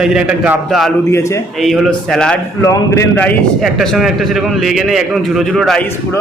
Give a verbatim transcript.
এই যে একটা গাবদা আলু দিয়েছে, এই হলো স্যালাড, লং গ্রেন রাইস, একটার সঙ্গে একটা সেরকম লেগে নেই, একদম ঝুড়ো ঝুড়ো রাইস পুরো।